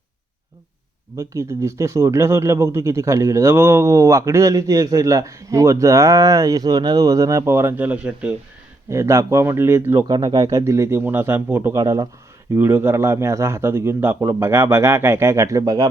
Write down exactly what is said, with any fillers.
बघ की इथं दिसतंय, सोडल्या सोडल्या बघ तू किती खाली गेलं. बघ बघ बघ, वाकडी झाली ती एक साईडला. ही वजन, हा हे सोन्याचं वजन आहे पवारांच्या, लक्षात ठेव. हे दाखवा म्हटली लोकांना काय काय दिले ते, म्हणून असं आम्ही फोटो काढायला व्हिडिओ करायला आम्ही असं हातात घेऊन दाखवलं, बघा बघा काय काय घातले बघा.